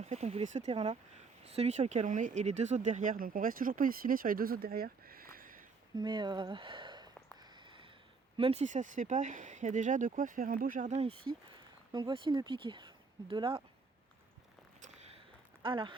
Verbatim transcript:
En fait on voulait ce terrain là, celui sur lequel on est et les deux autres derrière, donc on reste toujours positionné sur les deux autres derrière. Mais euh, même si ça se fait pas, il y a déjà de quoi faire un beau jardin ici. Donc voici une piquée, de là à là.